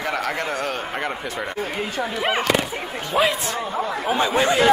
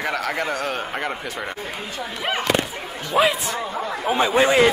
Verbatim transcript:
I gotta, I gotta, uh, I gotta piss right now. Yeah, you trying to do what? Oh my, wait, wait.